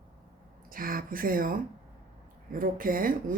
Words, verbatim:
자, 보세요. 이렇게